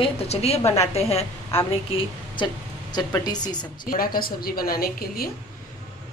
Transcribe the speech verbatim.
तो चलिए बनाते हैं आमले की चट चटपटी सी सब्जी। बड़ा का सब्जी बनाने के लिए